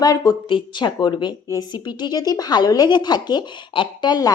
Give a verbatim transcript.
বার করতে ইচ্ছা করবে। রেসিপিটি যদি ভালো লেগে থাকে একটা